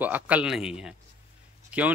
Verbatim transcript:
को अक्ल नहीं है। क्यों